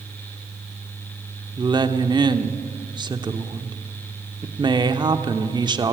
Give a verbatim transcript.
Let him in, said the Lord. It may happen he shall